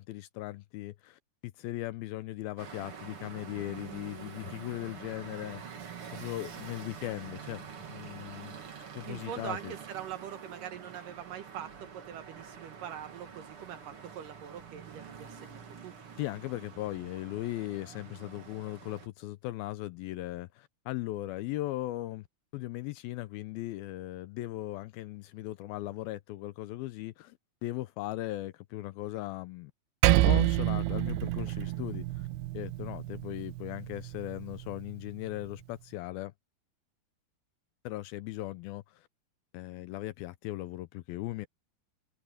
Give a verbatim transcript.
ristoranti, pizzerie hanno bisogno di lavapiatti, di camerieri, di, di, di figure del genere proprio nel weekend, cioè mh, in fondo anche se era un lavoro che magari non aveva mai fatto poteva benissimo impararlo, così come ha fatto col lavoro che gli avevi assegnato tu. Sì, anche perché poi eh, lui è sempre stato uno con la puzza sotto il naso a dire allora io studio medicina, quindi eh, devo, anche se mi devo trovare il lavoretto o qualcosa così, devo fare capire una cosa mh, consona al mio percorso di studi. E ho detto no, te puoi, puoi anche essere, non so, un ingegnere aerospaziale, però se hai bisogno, eh, il lavapiatti è un lavoro più che umile.